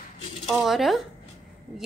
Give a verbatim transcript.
और